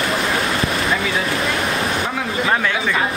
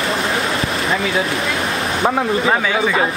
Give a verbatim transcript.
还没得，慢慢录，慢慢这个。